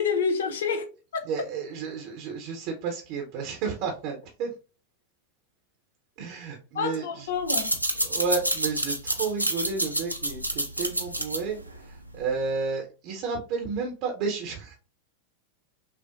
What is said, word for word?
Il est venu chercher. Je, je, je, je sais pas ce qui est passé par la tête. Ah, mais, trop fort. Ouais, mais j'ai trop rigolé. Le mec, il était tellement bourré. Euh, il se rappelle même pas. Mais je,